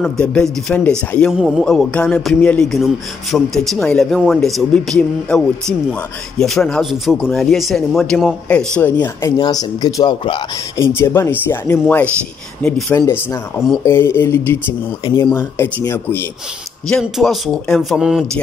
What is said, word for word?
of the best defenders aye hu omo e wo Ghana Premier League no from thirteen eleven wonders obi piem e wo team a your friend House of Folk no ade se ne modemo e so ani a enya asem ketu akra enti eba no si a ne mo ahye ne defenders na omo e lead team no enema atimi akoye ye nto aso emfam